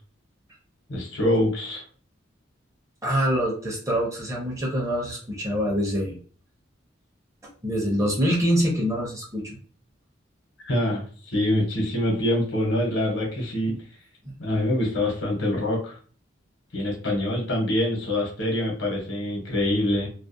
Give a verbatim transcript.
The Strokes. Ah, los The Strokes, hacía mucho que no los escuchaba, desde, desde el dos mil quince que no los escucho. Ah, sí, muchísimo tiempo, ¿no? La verdad que sí. A mí me gusta bastante el rock. Y en español también, Soda Stereo me parece increíble.